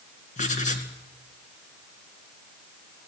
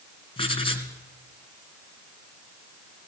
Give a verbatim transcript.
(no speech)